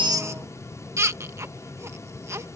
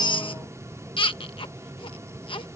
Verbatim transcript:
(no speech)